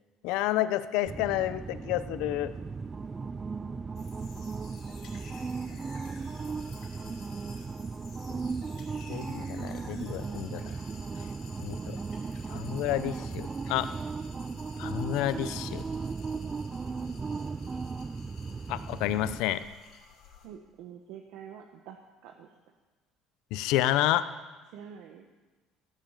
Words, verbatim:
いやーなんかスカイスカナーで見た気がする。バングラディッシュ。あ、バングラディッシュ。あ、わかりません。はい、えー、正解はダッカでした。知らな。知らない。